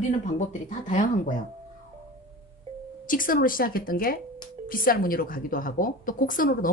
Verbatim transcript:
우리는 방법들이 다 다양한 거예요. 직선으로 시작했던 게 빗살 무늬로 가기도 하고 또 곡선으로 넘